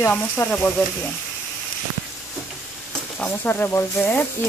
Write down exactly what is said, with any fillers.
Y vamos a revolver bien. Vamos a revolver y